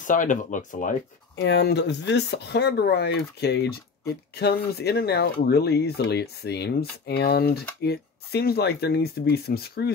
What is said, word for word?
side of it looks like. And this hard drive cage, it comes in and out really easily, it seems, and it seems like there needs to be some screws